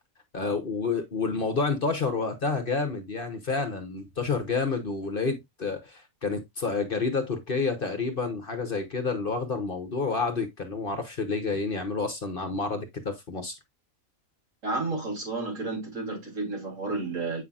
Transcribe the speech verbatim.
آه، و- والموضوع انتشر وقتها جامد، يعني فعلا انتشر جامد. ولقيت آه، كانت جريدة تركية تقريبا حاجة زي كده اللي واخدة الموضوع، وقعدوا يتكلموا معرفش ليه جايين يعملوا أصلا عن معرض الكتاب في مصر. يا عم خلصانة كده، انت تقدر تفيدني في حوار